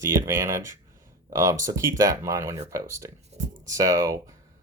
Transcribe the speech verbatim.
the advantage. Um, so keep that in mind when you're posting. So